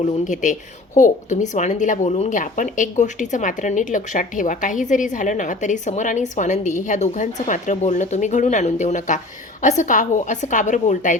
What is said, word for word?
बोलवून घेते. हो, तुम्ही स्वानंदीला बोलवून घ्या, पण एक गोष्टीचं मात्र नीट लक्षात ठेवा, काही जरी झालं ना तरी समर आणि स्वानंदी ह्या दोघांचं मात्र बोलणं तुम्ही घडून आणून देऊ नका. असं का हो, असं का बरं बोलताय